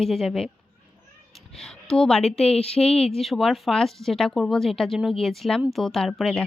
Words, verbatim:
ভেজে যাবে। তো বাড়িতে এসেই এই যে সবার ফার্স্ট যেটা করব, যেটার জন্য গিয়েছিলাম, তো তারপরে দেখো